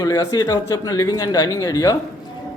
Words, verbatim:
চলে আসি। এটা হচ্ছে আপনার লিভিং অ্যান্ড ডাইনিং এরিয়া।